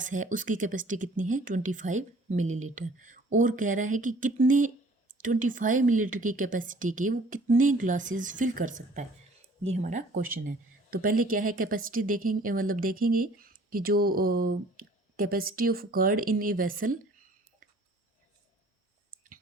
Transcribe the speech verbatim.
है उसकी कैपेसिटी कितनी है पच्चीस मिलीलीटर। और कह रहा है कि कितने पच्चीस मिलीलीटर की कैपेसिटी के वो कितने ग्लासेस फिल कर सकता है, ये हमारा क्वेश्चन है। तो पहले क्या है कैपेसिटी देखेंगे, मतलब देखेंगे कि जो capacity of curd in a vessel